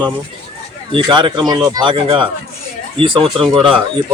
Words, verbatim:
ఈ కార్యక్రమంలో భాగంగా ఈ సంవత్సరం కూడా ఈ